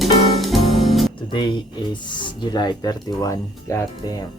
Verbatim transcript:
Today is July thirty-first. God damn.